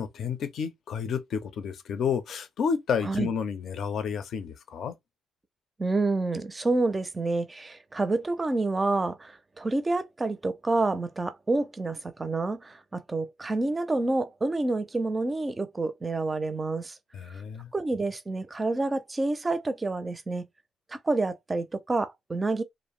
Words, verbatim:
の天敵がいるっていうことですけど、どういった生はい。き物に狙われやすいんですか？うーん、そうですね。カブトガニは鳥であったりとか、また大きな魚、あとカニなどの海の生き物によく狙われます。へえ。特にですね、体が小さい時はですね、タコであったりとか、ウナギ